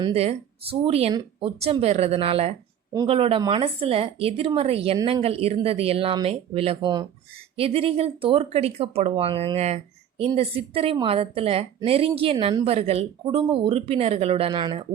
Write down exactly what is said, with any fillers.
வந்து சூரியன் உச்சம் பெறுறதுனால உங்களோட மனசில் எதிர்மறை எண்ணங்கள் இருந்தது எல்லாமே விலகும். எதிரிகள் தோற்கடிக்கப்படுவாங்கங்க. இந்த சித்திரை மாதத்தில் நெருங்கிய நண்பர்கள், குடும்ப உறுப்பினர்களுடனான